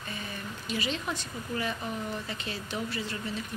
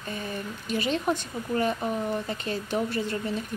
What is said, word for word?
Jeżeli chodzi w ogóle o takie dobrze zrobione